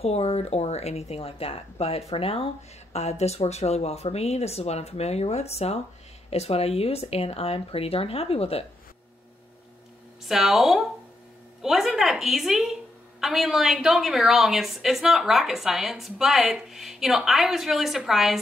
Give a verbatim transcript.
cord or anything like that. But for now, uh, this works really well for me. This is what I'm familiar with, so it's what I use, and I'm pretty darn happy with it. So, wasn't that easy? I mean, like, don't get me wrong, it's it's not rocket science, but, you know, I was really surprised